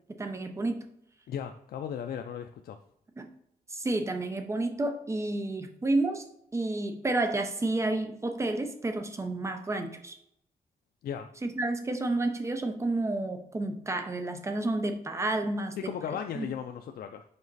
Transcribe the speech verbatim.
que también es bonito. Ya, Cabo de la Vera, no lo había escuchado. Sí, también es bonito y fuimos, y, pero allá sí hay hoteles, pero son más ranchos. Ya. Sí, sabes que son rancherías, son como, como ca- las casas son de palmas, Sí, de como cabañas le palmas. llamamos nosotros acá.